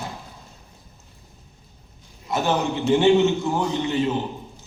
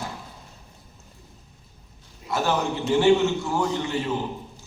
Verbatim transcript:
அது அவருக்கு நினைவிருக்குமோ இல்லையோ,